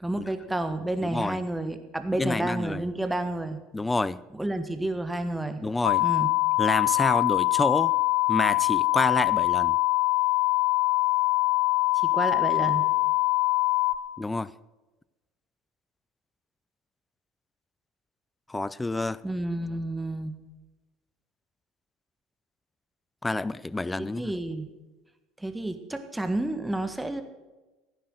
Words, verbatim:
Có một cây cầu, bên Đúng này rồi. hai người à, bên Bên này này ba ba người, người. bên kia ba người. Đúng rồi. Mỗi lần chỉ đi được hai người. Đúng rồi. Ừm. Làm sao đổi chỗ mà chỉ qua lại bảy lần? Chỉ qua lại bảy lần. Đúng rồi. Khó chưa? Ừm. Qua lại bảy bảy lần Thế nữa nhá. thì thế thì chắc chắn nó sẽ